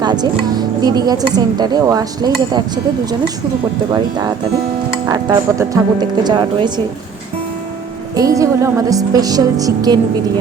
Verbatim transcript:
কাজে। দিদি গেছে সেন্টারে, ও আসলেই যাতে একসাথে দুজনে শুরু করতে পারি তাড়াতাড়ি। আর তারপর তো ঠাকুর দেখতে যাওয়া রয়েছে। এই যে হলো আমাদের স্পেশাল চিকেন বিরিয়ানি।